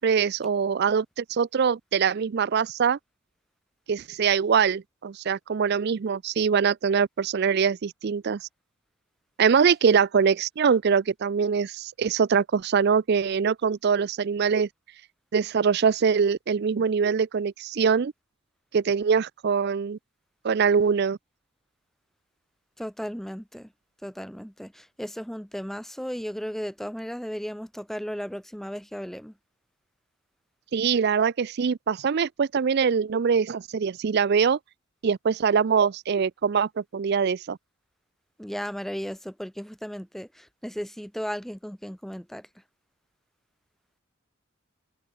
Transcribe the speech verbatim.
compres o adoptes otro de la misma raza que sea igual. O sea, es como lo mismo, sí, van a tener personalidades distintas. Además de que la conexión creo que también es, es otra cosa, ¿no? Que no con todos los animales desarrollas el, el mismo nivel de conexión que tenías con, con alguno. Totalmente, totalmente. Eso es un temazo y yo creo que de todas maneras deberíamos tocarlo la próxima vez que hablemos. Sí, la verdad que sí. Pasame después también el nombre de esa serie, así la veo y después hablamos eh, con más profundidad de eso. Ya, maravilloso, porque justamente necesito a alguien con quien comentarla.